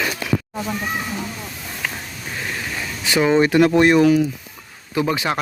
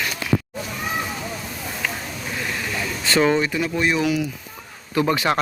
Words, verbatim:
So ito na po yung tubag sa